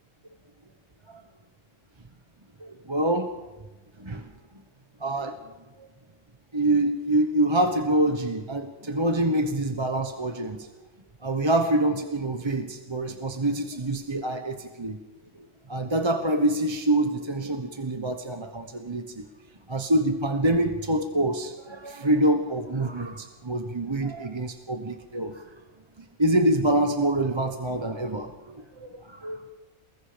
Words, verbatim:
Well, uh, you, you you have technology, and technology makes this balance urgent. Uh, we have freedom to innovate, but responsibility to use A I ethically. Uh, data privacy shows the tension between liberty and accountability. And so the pandemic taught us freedom of movement must be weighed against public health. Isn't this balance more relevant now than ever?